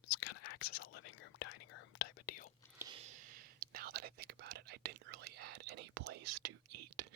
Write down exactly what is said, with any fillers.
It kind of acts as a living room, dining room type of deal. Now that I think about it, I didn't really add any place to eat